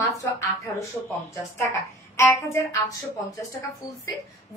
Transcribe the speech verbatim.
মাত্র আঠারোশো পঞ্চাশ টাকা, এক হাজার আটশো পঞ্চাশ টাকা ফুল সেট।